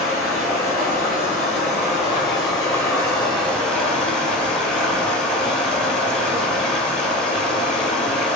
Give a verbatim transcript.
(no speech)